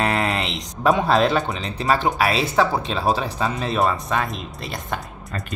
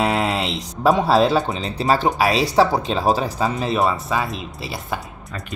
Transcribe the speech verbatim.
Nice. Vamos a verla con el lente macro a esta porque las otras están medio avanzadas y ustedes ya saben. Aquí